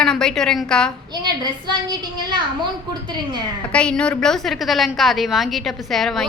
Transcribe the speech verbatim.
நான் போயிட்டு வரேங்க்கா. ஏங்க ட்ரெஸ் வாங்கிட்டீங்கல்ல, அமௌண்ட் கொடுத்துருங்க. அக்கா இன்னொரு ப்ளவுஸ் இருக்குதுல்லங்கக்கா, அதை வாங்கிட்டு அப்போ சேர வாங்கி